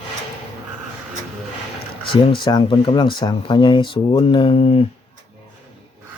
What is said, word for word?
เสียงสร้างเพิ่นกำลังสร้างพระใหญ่ศูนย์หนึ่ง